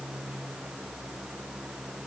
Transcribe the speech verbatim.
(no speech)